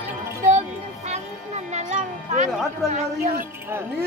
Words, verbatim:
ஆத்துல